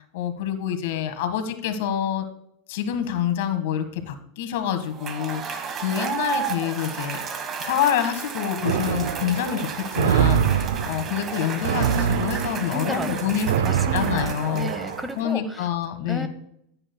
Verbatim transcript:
어 그리고 이제 아버지께서 지금 당장 뭐 이렇게 바뀌셔 가지고 그 옛날에 대해서 이제 사과를 하시고 그러면 굉장히 좋겠지만 어 그게 또 연쇄 살인으로 해서 그 어린 힘들어요. 부분일 수가 맞습니다. 있잖아요. 예. 그리고 그러니까 네. 네.